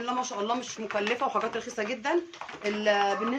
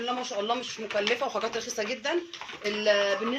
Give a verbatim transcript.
ما شاء الله مش مكلفه وحاجات رخيصه جدا. بالنسبه